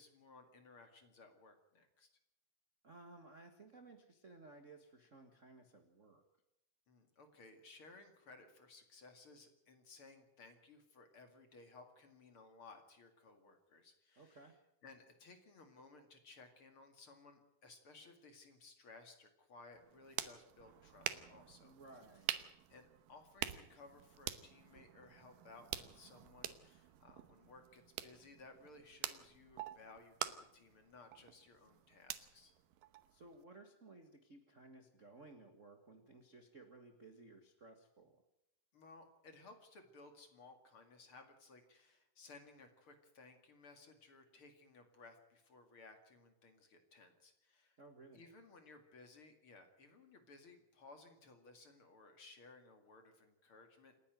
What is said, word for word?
more on interactions at work next? Um, I think I'm interested in ideas for showing kindness at work. Mm, okay, sharing credit for successes and saying thank you for everyday help can mean a lot to your coworkers. Okay. And uh, taking a moment to check in on someone, especially if they seem stressed or quiet, really does build trust also. Right. And offering to cover for a teammate or help out with someone uh, when work gets busy, that really shows you value to the team and not just your own tasks. So, what are some ways to keep kindness going at work when things just get really busy or stressful? Well, it helps to build small kindness habits like sending a quick thank you message or taking a breath before reacting when things get tense. Oh, really? Even when you're busy, yeah, even when you're busy, pausing to listen or sharing a word of encouragement